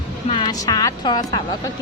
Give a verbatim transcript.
มาชาร์จโทรศัพท์แล้วก็